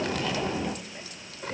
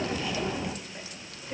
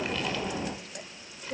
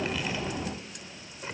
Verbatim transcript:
(no speech)